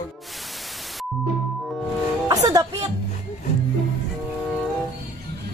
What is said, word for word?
Asa dapit?